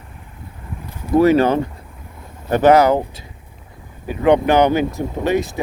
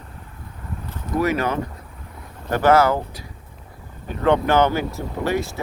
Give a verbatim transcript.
going on about it robbed Normanton Police Station.